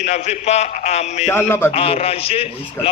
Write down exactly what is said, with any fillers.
n'avait pas à arranger la